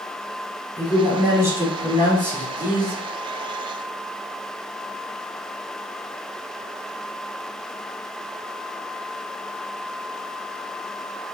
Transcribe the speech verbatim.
We did not manage to pronounce it. Is